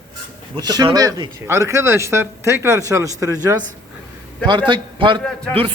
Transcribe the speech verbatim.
Şimdi arkadaşlar tekrar çalıştıracağız. Parta part dur